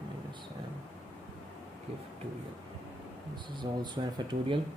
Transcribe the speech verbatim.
minus and give tutorial. This is also a factorial.